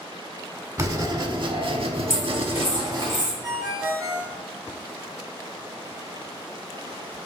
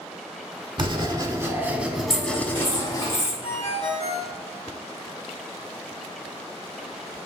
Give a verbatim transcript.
(no speech)